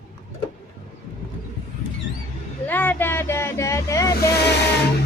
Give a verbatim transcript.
La da da da da da.